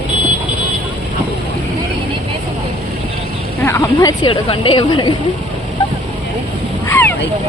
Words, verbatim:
அம்மாச்சியோட கொண்டே பாருங்க.